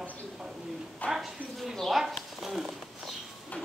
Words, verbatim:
Relaxed, feel really relaxed. Mm.